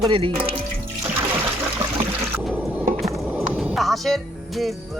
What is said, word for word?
করে দিই। হাঁসের যে